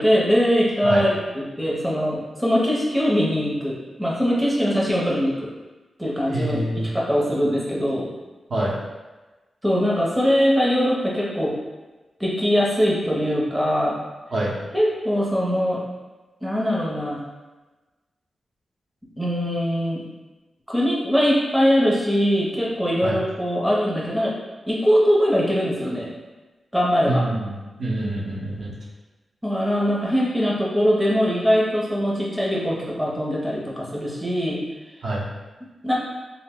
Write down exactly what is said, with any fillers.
で、で、行きたいって言って、その、その景色を見に行く。まあ、その景色の写真を撮りに行くっていう感じの行き方をするんですけど、はい。そう、なんかそれがヨーロッパ結構できやすいというか、はい。結構その、なんだろうな、うーん、国はいっぱいあるし、結構いろいろこうあるんだけど、なんか行こうと思えば行けるんですよね。頑張れば。うん。うんうんうんうん。だから、なんか、偏僻なところでも意外とそのちっちゃい飛行機とか飛んでたりとかするし、はい。な